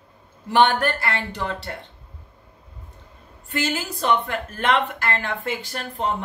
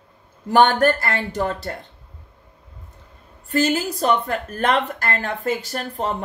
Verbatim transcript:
mother and daughter. Feelings of love and affection for